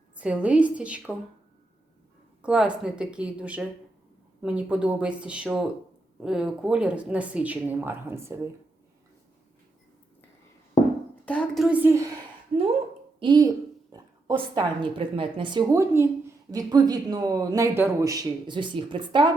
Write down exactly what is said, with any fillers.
Це листячко. Класний такий дуже. Мені подобається, що колір насичений марганцевий. Так, друзі. Ну і останній предмет на сьогодні. Відповідно, найдорожчий з усіх представлених.